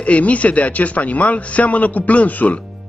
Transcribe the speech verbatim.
emise de acest animal seamănă cu plânsul.